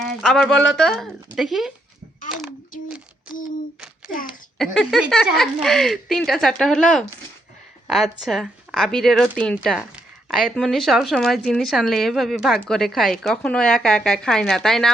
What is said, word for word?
আবার বলো তো দেখি। তিনটা চারটা হলো। আচ্ছা, আবিরেরও তিনটা। আয়াতমনি সব সময় জিনিস আনলে এভাবে ভাগ করে খায়, কখনো একা একা খায় না, তাই না?